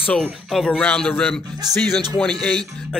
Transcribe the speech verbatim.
episode of Around the Rim, season twenty-eight,